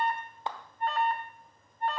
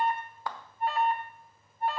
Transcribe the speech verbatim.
(no speech)